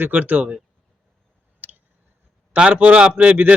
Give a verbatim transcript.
করতে হবে। তারপর আপনি বিদেশ